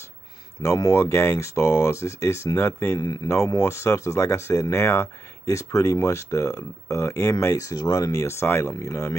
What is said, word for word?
No more gang stars. It's, it's nothing, no more substance. Like I said, now it's pretty much the uh, inmates is running the asylum, you know what I mean?